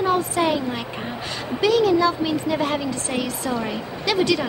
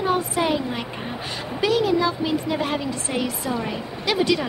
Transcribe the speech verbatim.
An old saying like, uh, being in love means never having to say you're sorry. Never did I.